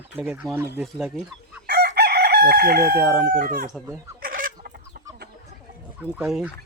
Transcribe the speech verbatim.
लगेच माणूस दिसला की बसलेले होते, आराम करत होते. सध्या आपण काही